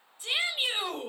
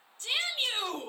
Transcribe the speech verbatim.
Damn you!